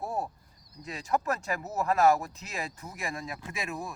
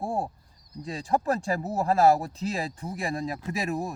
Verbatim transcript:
이제 첫 번째 무 하나하고 뒤에 두 개는 그냥 그대로